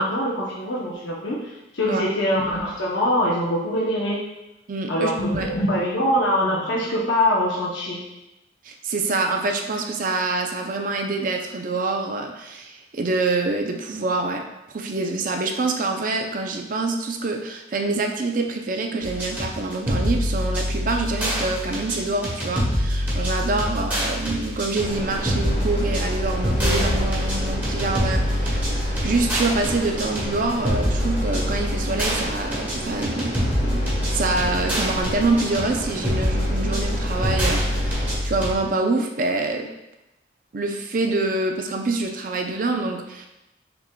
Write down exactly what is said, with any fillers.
Avant le confinement, je m'en souviens plus, ceux qui Ouais. étaient en appartement, ils ont beaucoup galéré. Mmh, je Alors que ouais. nous, avec nous, on a on a presque pas ressenti. C'est ça, en fait, je pense que ça ça a vraiment aidé d'être dehors, heu et de de pouvoir, ouais, profiter de ça. Mais je pense qu'en vrai, quand j'y pense, tout ce que enfin, mes activités préférées que j'aime bien faire pendant mon temps libre sont la plupart, je dirais que quand même, c'est dehors, tu vois? Genre j'adore, hem, comme j'ai dit, marcher, courir, aller dans mon dans mon petit jardin. Juste, tu vois, passer de temps dehors, heu, je trouve que quand il fait soleil, ça ça ça ça me rend tellement plus heureuse si j'ai une une journée de travail, tu vois, vraiment pas ouf, beh, le fait de parce qu'en plus je travaille dedans donc